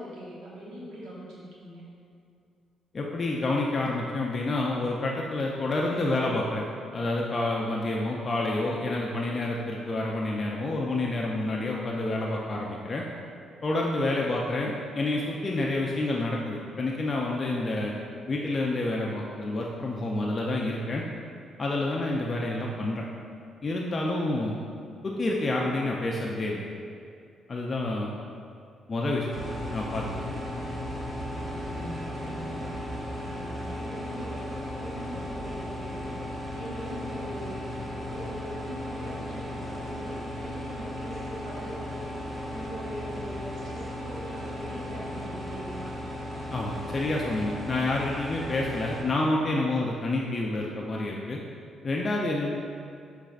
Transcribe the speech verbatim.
இருக்கே அப்படின்னு எப்படி கவனிச்சிருக்கீங்க? எப்படி கவனிக்க ஆரம்பிச்சேன் அப்படின்னா, ஒரு கட்டத்தில தொடர்ந்து வேலை பார்க்குறேன். அதாவது கா மதியமோ, காலையோ எனது பணி நேரத்திற்கு அரை மணி நேரமோ, ஒரு மணி நேரம் முன்னாடியே உட்காந்து வேலை பார்க்க ஆரம்பிக்கிறேன். தொடர்ந்து வேலை பார்க்குறேன். என்னைய சுத்தி நெறைய விஷயங்கள் நடக்குது. இத்தனைக்கும் நான் வந்து இந்த வீட்டிலிருந்தே வேலை பார்க்குதல், வொர்க் ஃப்ரம் ஹோம் அதில தான் இருக்கேன். அதில தான் நான் இந்த வேலையெல்லாம் பண்றேன். இருந்தாலும் சுத்தி இருக்க யாரோடையும் நான் பேசுறதே இல்ல. அதுதான் மொத விஷயம் நான் பார்த்தது. ஆமா. சரியா சொன்னீங்க. நான் யார்கிட்டயுமே பேசல. நான் மட்டும் என்னமோ ஒரு தனி தீவுல இருக்கிற மாரி இருக்கு. இரண்டாவது என்ன